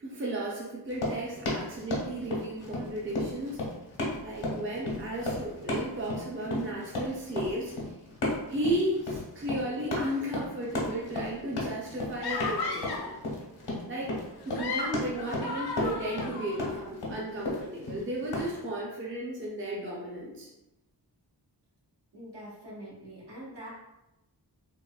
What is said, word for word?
Philosophical texts absolutely reveal contradictions. Like when Aristotle talks about natural slaves, he's clearly uncomfortable trying to justify it. Like humans did not even pretend to be uncom- uncomfortable. They were just confident in their dominance. Definitely. And that